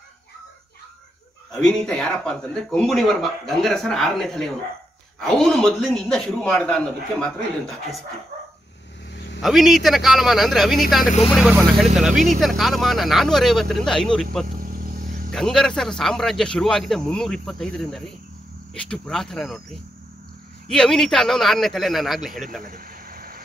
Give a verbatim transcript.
ಅವಿನೀತ ಯಾರಪ್ಪ ಅಂತಂದ್ರೆ ಕೊಂಗುಣಿ ವರ್ಮ, ಗಂಗರಸನ ಆರನೇ ತಲೆಯವನು. ಅವನು ಮೊದಲಿನಿಂದ ಶುರು ಮಾಡ್ದ ಅನ್ನೋದಕ್ಕೆ ಮಾತ್ರ ಇಲ್ಲೊಂದು ದಾಖಲೆ ಸಿಕ್ಕಿದೆ. ಅವಿನೀತನ ಕಾಲಮಾನ ಅಂದ್ರೆ ಅವಿನೀತ ಅಂದ್ರೆ ಕೊಂಗುಣಿ ವರ್ಮ ನಾ ಹೇಳಿದ್ದಲ್ಲ, ಅವಿನೀತನ ಕಾಲಮಾನ ನಾನ್ನೂರ ಐವತ್ತರಿಂದ ಐನೂರ ಇಪ್ಪತ್ತು. ಗಂಗರಸರ ಸಾಮ್ರಾಜ್ಯ ಶುರುವಾಗಿದೆ ಮುನ್ನೂರ ಇಪ್ಪತ್ತೈದರಿಂದ ರೀ. ಎಷ್ಟು ಪುರಾತನ ನೋಡ್ರಿ. ಈ ಅವಿನೀತ ಅನ್ನೋನು ಆರನೇ ತಲೆ ನಾನು ಆಗ್ಲೇ ಹೇಳಿದ್ನಲ್ಲ ನಿಮಗೆ.